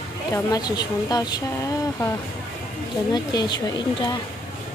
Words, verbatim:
cho mà chỉ xuống tàu xe họ cho nó chế chuối in ra